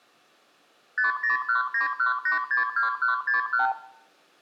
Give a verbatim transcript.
(no speech)